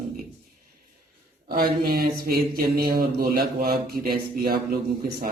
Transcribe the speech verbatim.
आज मैं सफेद चने और गोला कबाब की रेसिपी आप लोगों के साथ